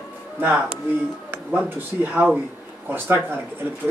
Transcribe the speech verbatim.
Now we want to see how we construct an electricity.